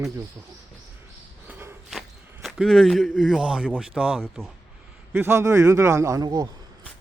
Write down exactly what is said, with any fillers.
근데 왜, 이, 와, 이거 멋있다, 이것도. 사람들은 이런 데를 안, 안 오고,